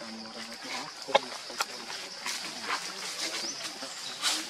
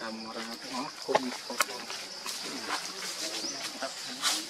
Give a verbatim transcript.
Camera itu aku